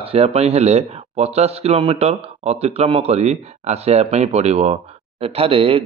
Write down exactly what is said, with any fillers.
ଆସିବା ପାଇଁ ହେଲେ ପଚାଶ କିଲୋମିଟର ଅତିକ୍ରମ କରି ଆସିବା ପାଇଁ ପଡ଼ିବ। ଏଠାରେ